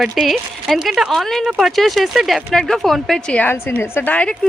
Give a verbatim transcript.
బట్టి ఎందుకంటే ఆన్లైన్లో పర్చేస్ చేస్తే డెఫినెట్గా ఫోన్పే చేయాల్సిందే. So direct